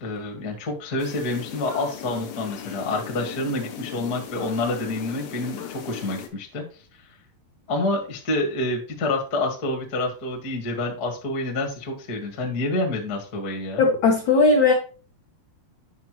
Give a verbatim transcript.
Eee, yani, çok seve seve yemiştim ve asla unutmam mesela. Arkadaşlarımla gitmiş olmak ve onlarla deneyimlemek benim çok hoşuma gitmişti. Ama, işte, eee, bir tarafta Aspava, bir tarafta o deyince ben Aspava'yı nedense çok sevdim. Sen niye beğenmedin Aspava'yı ya? Yok, Aspava'yı be